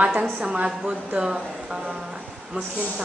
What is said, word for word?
Matang sa mga uh, Muslim